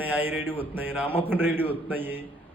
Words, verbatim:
I ready होत नाही, रामा पण रेडी होत नाहीये.